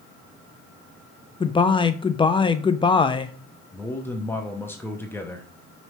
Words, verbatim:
Goodbye, goodbye, goodbye. Mold and model must go together.